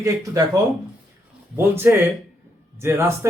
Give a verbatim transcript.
একটু দেখো, বলছে যে রাস্তায়